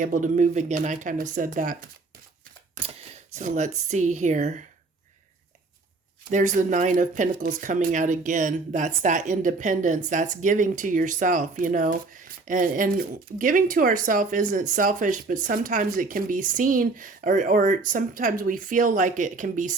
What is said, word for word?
able to move again. I kind of said that. So let's see here. There's the Nine of Pentacles coming out again. That's that independence. That's giving to yourself, you know. And, and giving to ourselves isn't selfish, but sometimes it can be seen, or, or sometimes we feel like it can be